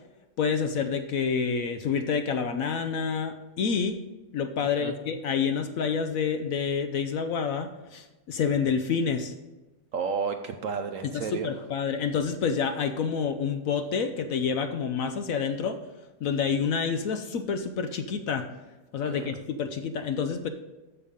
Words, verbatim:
Puedes hacer de que subirte de que a la banana y lo padre es que ahí en las playas de, de, de Isla Guada se ven delfines. ¡Ay, qué padre! En Está serio. súper padre. Entonces pues ya hay como un bote que te lleva como más hacia adentro, donde hay una isla súper, súper chiquita. O sea, de que es súper chiquita. Entonces pues